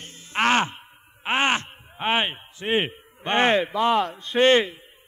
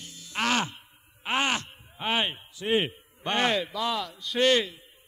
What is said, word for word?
A, A, hai, sì, va. Eh, va, sì.